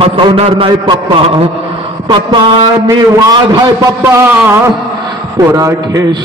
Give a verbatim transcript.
वाचवणार नाही पप्पा. पप्पा मी वाघ आहे पप्पा. पोरा घे